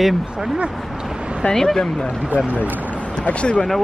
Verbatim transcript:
Um, Sanima? Sanima? Actually, when I